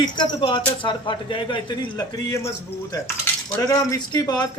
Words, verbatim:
दिक्कत बात है, सर फट जाएगा, इतनी लकड़ी ये मजबूत है। और अगर हम इसकी बात